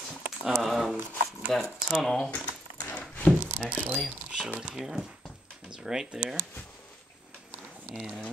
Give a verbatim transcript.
Um, that tunnel, actually, I'll show it here, is right there. And